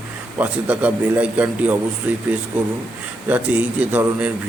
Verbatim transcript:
পাশে থাকা বেল আইকনটি অবশ্যই প্রেস করুন, যাতে এই যে ধরনের